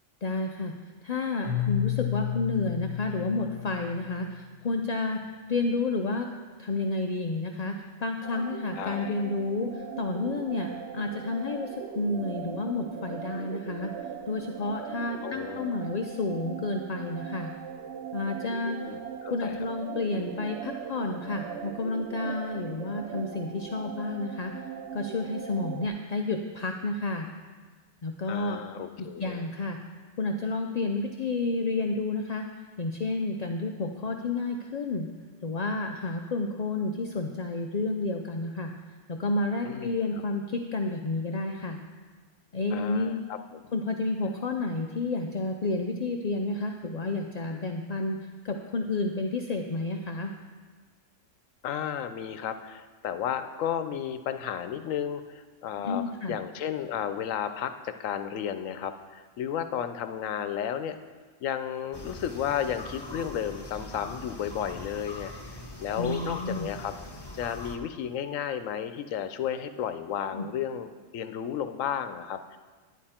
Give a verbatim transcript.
ได้ค่ะถ้าคุณรู้สึกว่าคุณเหนื่อยนะคะหรือว่าหมดไฟนะคะควรจะเรียนรู้หรือว่าทำยังไงดีอย่างนี้นะคะบางครั้งเนี่ยค่ะการเรียนรู้ต่อเนื่องเนี่ยอาจจะทำให้รู้สึกเหนื่อยหรือว่าหมดไฟได้นะคะโดยเฉพาะถ้าตั้งเป้าหมายไว้สูงเกินไปนะคะอาจจะคุณอาจจะลองเปลี่ยนไปพักผ่อนค่ะออกกำลังกายหรือว่าทำสิ่งที่ชอบบ้างนะคะก็ช่วยให้สมองเนี่ยได้หยุดพักนะคะ แล้วก็อาโอเคอีกอย่างค่ะคุณอาจจะลองเปลี่ยนวิธีเรียนดูนะคะอย่างเช่นการเลือกหัวข้อที่ง่ายขึ้นหรือว่าหากลุ่มคนที่สนใจเรื่องเดียวกันนะคะแล้วก็มาแลกอืเปลี่ยนความมคิดกันแบบนี้ก็ได้ค่ะเอ๊ะอานี่ครับผม คุณพอจะมีหัวข้อไหนที่อยากจะเปลี่ยนวิธีเรียนไหมคะหรือว่าอยากจะแบ่งปันกับคนอื่นเป็นพิเศษไหมอะคะอามีครับแต่ว่าก็มีปัญหานิดหนึ่งอ่าอืมค่ะอย่างเช่นอ่าเวลาพักจากการเรียนเนี่ยครับหรือว่าตอนทำงานแล้วเนี่ยยังรู้สึกว่ายังคิดเรื่องเดิมซ้ำๆอยู่บ่อยๆเลยเนี่ยแล้วอ๋นอกจากเนี้ยอ ครับจะมีวิธีง่ายๆไหมที่จะช่วยให้ปล่อยวางเรื่องเรียนรู้ลงบ้างอะครับ